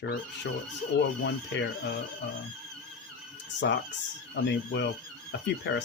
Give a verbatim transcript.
shorts or one pair of uh, socks. I mean, well, a few pair of